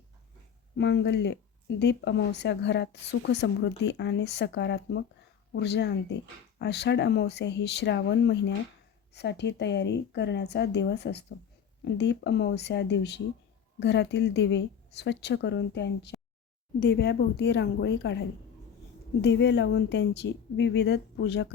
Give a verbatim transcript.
मांगल्य दीप अमावस्या घरात सुख समृद्धी आणि सकारात्मक ऊर्जा आणते. आषाढ अमावस्या ही श्रावण महिन्यासाठी तयारी करण्याचा दिवस असतो. दीप अमावस्या दिवशी घरातील दिवे स्वच्छ करून त्यांच्या दिव्याभोवती रांगोळी काढावी. दिवे लावून त्यांची विधिवत पूजा